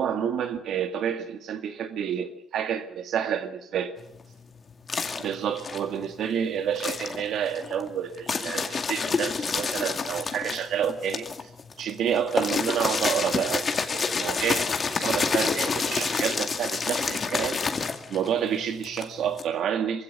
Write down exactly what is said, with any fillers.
عموما آه، طبيعة الإنسان بيحب حاجة تبقى سهلة بالنسبة له. بالظبط، هو بالنسبة لي أنا شايف إن أنا لو الفيديو نفسه مثلا أو حاجة شغالة قدامي تشدني أكتر من إن أنا أقعد أقرا بقى المواضيع المواضيع نفسها بتنفس الكلام. الموضوع ده بيشد الشخص أكتر عن النت